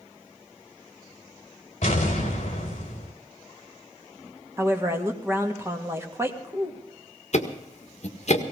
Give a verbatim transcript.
However, I look round upon life quite cool.